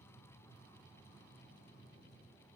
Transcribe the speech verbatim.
(no speech)